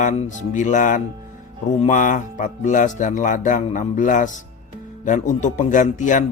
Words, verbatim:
sembilan, rumah empat belas dan ladang enam belas. Dan untuk penggantian